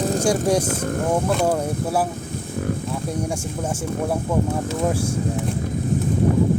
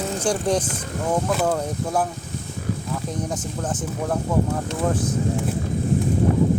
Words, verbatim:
service o motor, ito lang aking inasimple-asimple lang po mga viewers.